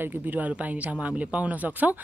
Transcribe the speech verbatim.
बिरुवाहरू पाइने ठाउँमा हामीले पाउन सक्छौं।